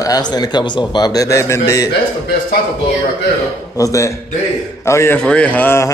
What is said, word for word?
I've seen a couple so far, but they've been dead. That's the best type of bug right there, though. What's that? Dead. Oh, yeah, for real, huh?